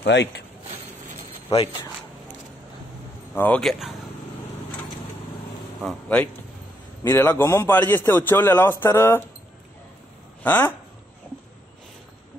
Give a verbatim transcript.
Right right ఆ okay ఆ right మీరు ఎలా గుమ్మం పాడు చేస్తే వచ్చేవాళ్ళు ఎలా వస్తారు?